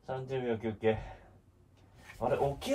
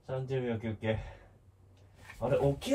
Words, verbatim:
さんじゅうびょう休憩。あれ、起き